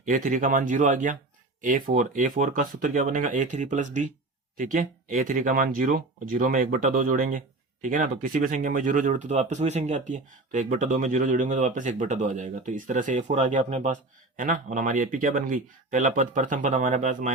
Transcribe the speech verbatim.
ए three का मान zero आ गया, ए फोर ए फोर का सूत्र क्या बनेगा, ए थ्री प्लस डी, ठीक है। ए थ्री का मान जीरो, जीरो में एक बट्टा दो जोड़ेंगे, ठीक है ना। तो किसी भी संख्या में जीरो जोड़ते तो वापस वही संख्या आती है, तो एक बट्टा दो में जीरो जोड़ेंगे तो वापस एक बट्टा दो आ जाएगा। तो इस तरह से ए फोर आ गया अपने पास, है ना। और हमारी एपी क्या बन गई, पहला पद प्रथम पद हमारे पास